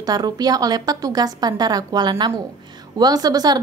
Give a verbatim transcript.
juta rupiah oleh petugas Bandara Kuala Namu. Uang sebesar